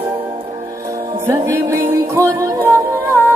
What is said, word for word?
dạy mình khôn lắm.